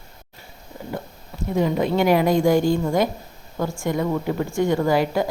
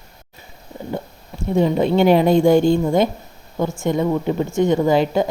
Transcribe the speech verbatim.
ഇത് കണ്ടോ, ഇങ്ങനെയാണ് ഇത് അരിയുന്നത്. കുറച്ചെല്ലാം കൂട്ടി പിടിച്ച് ചെറുതായിട്ട്